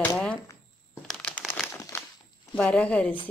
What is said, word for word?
வரகரிசி